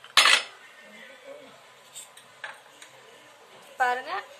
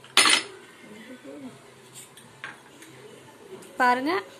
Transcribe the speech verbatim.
பாருங்க